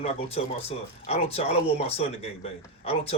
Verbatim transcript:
I'm not gonna tell my son. I don't tell. I don't want my son to gangbang. I don't tell.